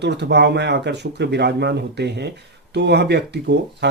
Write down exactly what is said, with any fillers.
चतुर्थ भाव में आकर शुक्र विराजमान होते हैं तो वह व्यक्ति को